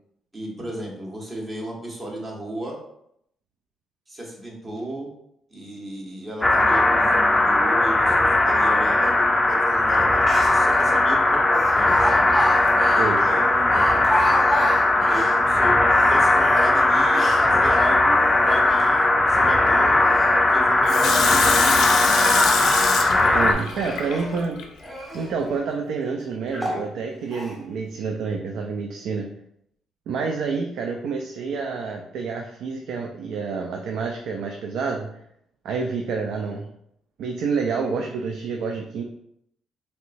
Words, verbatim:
E, por exemplo, você vê uma pessoa ali na rua que se acidentou e ela tá ali agonizando de dor, e você fica ali olhando, não pode fazer nada, mas você se sente assim meio preocupado, sabe? Sei. Então, meio como se eu tivesse vontade de fazer algo pra alguém que seja bom, que eu vou melhorar a vida Hum. É, pra mim foi. Então, quando eu tava terminando o ensino médio, eu até queria medicina também, pensava em medicina. Mas aí, cara, eu comecei a pegar a física e a matemática mais pesada. Aí eu vi, cara, ah não. Medicina é legal, eu gosto de biologia, gosto de química.